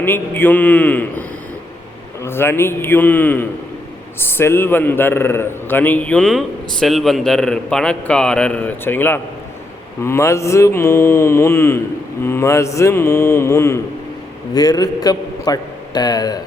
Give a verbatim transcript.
கனியுன் கனியுன் செல்வந்தர், கனியுன் செல்வந்தர் பணக்காரர். சரிங்களா? மஸ்மூமுன் மஸ்மூமுன் வெறுக்கப்பட்ட